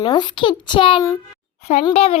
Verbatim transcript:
Anu's Kitchen. Sunday